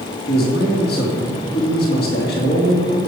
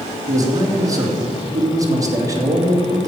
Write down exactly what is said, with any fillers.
He was a little concerned. He was mustache.